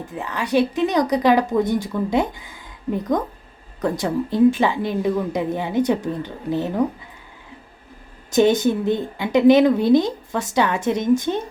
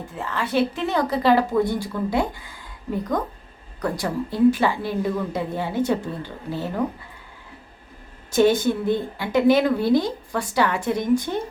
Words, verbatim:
అవుతుంది. ఆ శక్తిని ఒక్క కాడ పూజించుకుంటే మీకు కొంచెం ఇంట్లో నిండుగా ఉంటుంది అని చెప్పిండ్రు. నేను చేసింది అంటే నేను విని ఫస్ట్ ఆచరించి